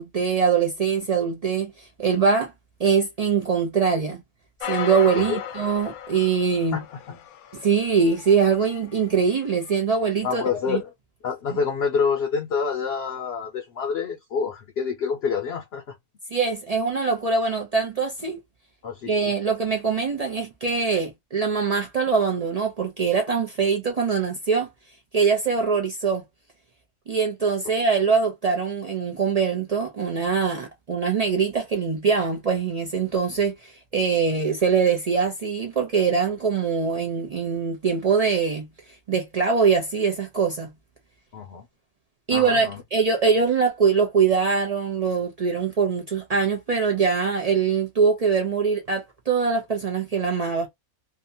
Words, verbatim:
adolescencia, adultez, él va es en contraria, siendo abuelito y sí, sí, es algo in- increíble, siendo abuelito. No, pues, eh, nace con metro setenta ya de su madre, joder, qué, qué complicación. Sí, es, es una locura, bueno, tanto así Ah, sí, sí. que lo que me comentan es que la mamá hasta lo abandonó porque era tan feito cuando nació que ella se horrorizó. Y entonces a él lo adoptaron en un convento, una, unas negritas que limpiaban, pues en ese entonces eh, se le decía así porque eran como en, en tiempo de, de esclavos y así, esas cosas. Ajá. Y bueno, Ah, ellos, ellos la, cui- lo cuidaron, lo tuvieron por muchos años, pero ya él tuvo que ver morir a todas las personas que él amaba.